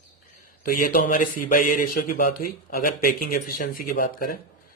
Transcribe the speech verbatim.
तो ये तो हमारे सी बाई ए रेशियो की बात हुई। अगर पैकिंग एफिशिएंसी की बात करें